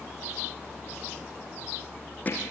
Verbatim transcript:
(no speech)